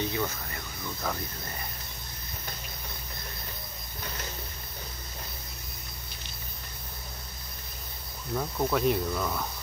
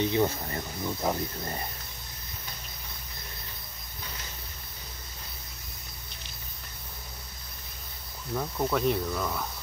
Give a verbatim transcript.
行きますかね、これロード歩いてね。なんかおかしいんやけどな。